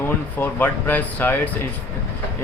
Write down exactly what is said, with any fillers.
known for WordPress sites